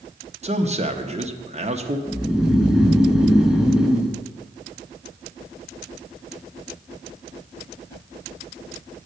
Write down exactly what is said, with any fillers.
Some savages ask for...